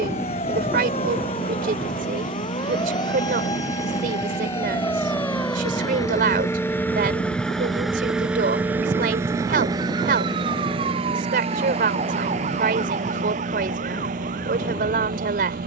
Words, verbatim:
with a frightful rigidity which could not deceive a sick nurse. She screamed aloud, then, running to the door, exclaimed, "Help! help!" The spectre of Valentine, rising before the poisoner, would have alarmed her less.